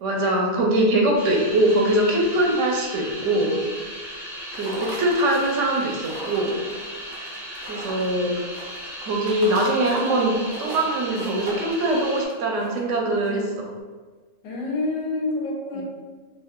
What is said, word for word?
맞아. 거기 계곡도 있고 거기서 캠프를 할 수도 있고 그 보트 타는 사람도 있었고 그래서 거기 나중에 한번 또 가면 거기서 캠프 해보고 싶다라는 생각을 했어. 음, 그렇군.